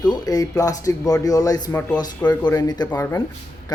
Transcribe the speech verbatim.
তো এই plastic বডিওয়ালা smart watch ক্রয় করে নিতে পারবেন।